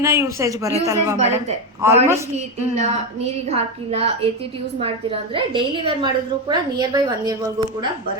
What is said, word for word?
Usage ಬರುತ್ತಲ್ವಾ madam? Almost heat ಇಲ್ಲ, ನೀರಿಗೆ ಹಾಕಿಲ್ಲ, ಎತ್ತಿಟ್ಟು ಯೂಸ್ ಮಾಡ್ತೀರಾ ಅಂದ್ರೆ ಡೈಲಿ ವೇರ್ ಮಾಡಿದ್ರು ಕೂಡ ನಿಯರ್ ಬೈ ಒನ್ ಇಯರ್ ವರೆಗೂ ಕೂಡ ಬರುತ್ತೆ.